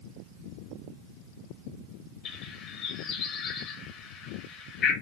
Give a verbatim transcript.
(no speech)